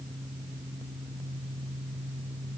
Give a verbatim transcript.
(no speech)